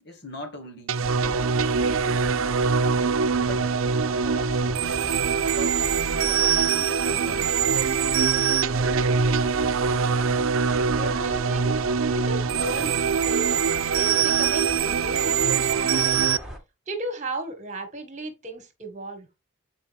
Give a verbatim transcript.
is not only but also about understanding the world and identity Yes, exactly. Because world is becoming increasingly faster. Did you how rapidly things evolve?